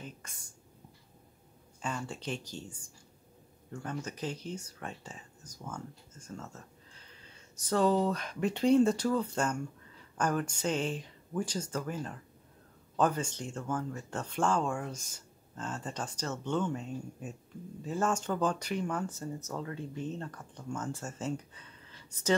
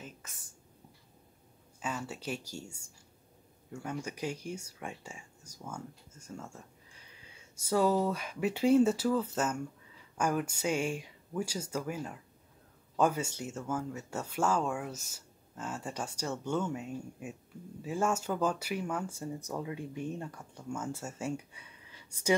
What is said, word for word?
cakes and the cakeys. You remember the cakeys? Right there. There's one, there's another. So between the two of them, I would say, which is the winner? Obviously the one with the flowers uh, that are still blooming. It, they last for about three months and it's already been a couple of months, I think. Still